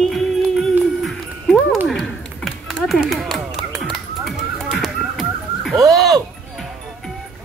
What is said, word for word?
Woo! Okay. Oh!